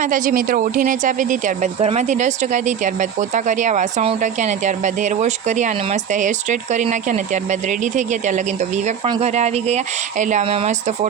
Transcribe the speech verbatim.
માતાજી મિત્રો ઉઠીને ચા પીધી, ત્યારબાદ ઘરમાંથી ડસ્ટ કાઢી, ત્યારબાદ પોતા કર્યા, વાસણ ઉટક્યા અને ત્યારબાદ હેર વોશ કર્યા અને મસ્ત હેર સ્ટ્રેટ કરી નાખ્યા અને ત્યારબાદ રેડી થઈ ગયા. ત્યાં લગીને તો વિવેક પણ ઘરે આવી ગયા એટલે અમે મસ્ત ફોટો